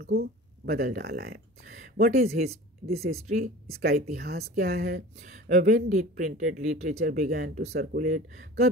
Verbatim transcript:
को बदल डाला है। What is hist this history, इसका इतिहास क्या है। When did printed literature began to circulate, कब